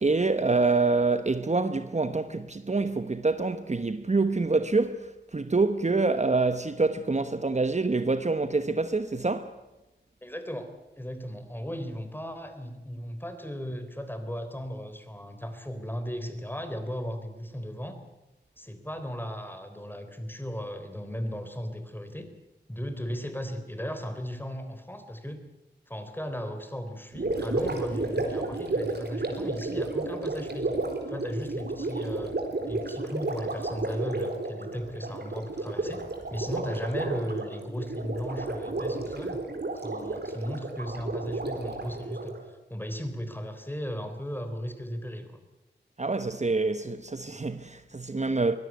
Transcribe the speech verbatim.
Et, euh, et toi, du coup, en tant que piéton, il faut que tu attendes qu'il n'y ait plus aucune voiture plutôt que euh, si toi tu commences à t'engager, les voitures vont te laisser passer, c'est ça? Exactement, exactement. En gros, ils vont pas, ils, ils vont pas te, tu vois, t'as beau attendre sur un carrefour blindé, et cetera. Il y a beau avoir des bouchons devant, c'est pas dans la, dans la culture euh, et dans, même dans le sens des priorités de te laisser passer. Et d'ailleurs, c'est un peu différent en France parce que, enfin, en tout cas, là, à Oxford où je suis, à Londres, j'ai remarqué qu'il y a des passages piétons, mais ici, il n'y a aucun passage piéton. Tu vois, t'as juste les petits, euh, les petits clous pour les personnes aveugles qui détectent que c'est un endroit pour traverser. Mais sinon, t'as jamais le- les grosses lignes blanches euh, épaisses au sol qui, qui montrent que c'est un passage piéton. En gros, c'est juste, bon, bah ici, vous pouvez traverser euh, un peu à vos risques et périls, quoi. Ah ouais, ça c'est ça c'est ça c'est même euh,